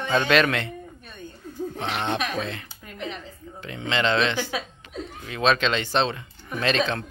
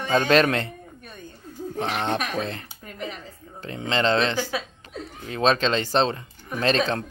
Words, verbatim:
Al verme. Yo digo. Ah, pues. Primera vez. Primera vez. Igual que la Isaura. American